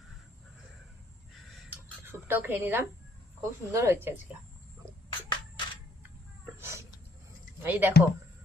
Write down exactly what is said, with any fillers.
স্যুপটাও খেয়ে নিলাম, খুব সুন্দর হয়েছে আজকে। এই দেখো